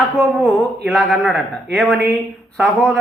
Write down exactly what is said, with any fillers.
యాకోబు ఇలాగన్నాడట, ఏమని? సహోదరు